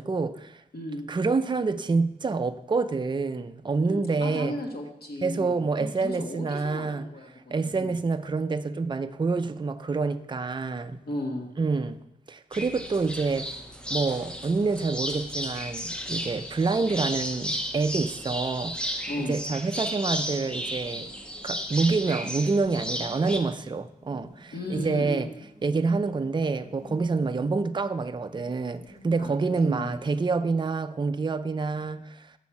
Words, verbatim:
고 음. 그런 사람들 진짜 없거든. 없는데 아, 당연하지 없지. 계속 뭐 에스엔에스나 에스엔에스나 그런 데서 좀 많이 보여주고 막 그러니까. 음. 음. 그리고 또 이제 뭐 언니는 잘 모르겠지만 이제 블라인드라는 앱이 있어. 음. 이제 잘 회사 생활들 이제 무기명 무기명이 아니라 어나니머스로 어 음. 이제 얘기를 하는 건데 뭐 거기서는 막 연봉도 까고 막 이러거든. 근데 거기는 막 대기업이나 공기업이나